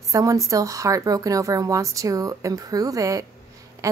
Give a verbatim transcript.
someone's still heartbroken over and wants to improve it,